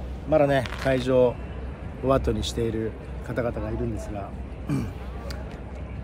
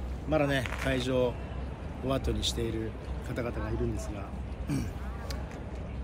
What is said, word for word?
まだね会場を後にしている方々がいるんですが